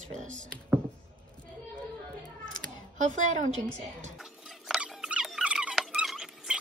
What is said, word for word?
for this. Hopefully I don't jinx it.